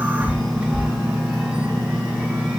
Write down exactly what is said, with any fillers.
(no speech)